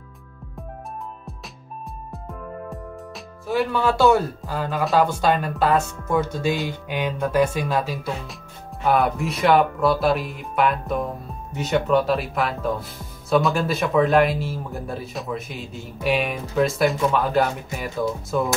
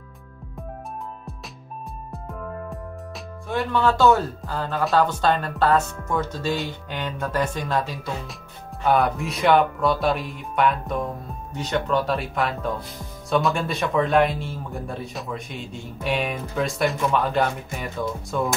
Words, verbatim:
So yun mga tol, uh, nakatapos tayo ng task for today and na-testing natin tong uh, Bishop Rotary Phantom, Bishop Rotary Phantom. So maganda siya for lining, maganda rin siya for shading, and first time ko makagamit nito. So